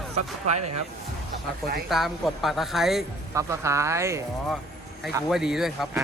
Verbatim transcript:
ซับสไครต์หน่อยครับกดติดตามกดปักตะไคร้ซับสไครต์อ๋อให้กูว่าดีด้วยครับ